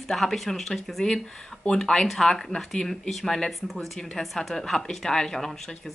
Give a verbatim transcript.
Da habe ich schon einen Strich gesehen und einen Tag, nachdem ich meinen letzten positiven Test hatte, habe ich da eigentlich auch noch einen Strich gesehen.